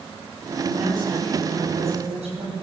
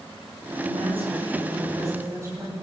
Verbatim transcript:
That's actually a great suggestion.